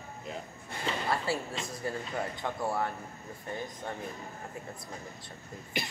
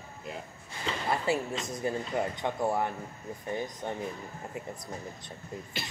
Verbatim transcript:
Yeah. I think this is gonna put a chuckle on your face. I mean, I think that's my big chuckle.